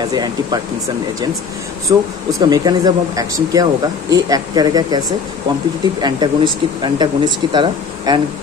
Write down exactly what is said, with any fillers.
As a anti Parkinson agents. सो उसका mechanism of action क्या होगा, ये एक्ट करेगा कैसे, कॉम्पिटिटिव एंटागोनिस्ट की एंटागोनिस्ट की तरह एंड